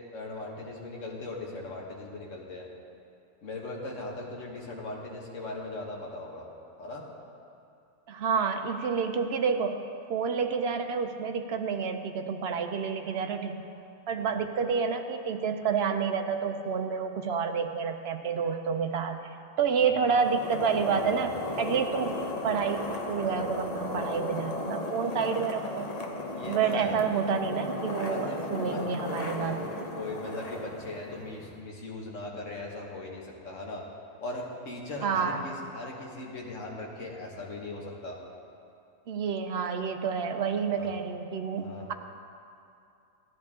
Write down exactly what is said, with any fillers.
Advantages भी निकलते हैं और डिसएडवांटेजेस भी निकलते हैं। मेरे को लगता है जहाँ तक तुझे डिसएडवांटेजेस के बारे में ज़्यादा पता होगा, है ना? हाँ इसीलिए, क्योंकि देखो फोन लेके जा रहे हो उसमें दिक्कत नहीं है, ठीक है तुम पढ़ाई के लिए लेके जा रहे हो ठीक है। बट दिक्कत ये है ना कि टीचर्स का ध्यान नहीं रहता, तो फोन में वो कुछ और देखने लगते हैं अपने दोस्तों के साथ। तो ये थोड़ा दिक्कत वाली बात है ना। एटलीस्ट तुम पढ़ाई के लिए आए तो कम से कम पढ़ाई पे ध्यान, फोन साइड में रखो। ये बट ऐसा होता नहीं ना कि वो सुनेंगे हमारी बात। कोई मतलब कि बच्चे हैं जो मिस यूज ना करें, ऐसा हो ही नहीं सकता, है ना? और टीचर हर हाँ किस हर किसी पे ध्यान रखे, ऐसा भी नहीं हो सकता। ये हाँ ये तो है, वही मैं कह रही हूँ कि हाँ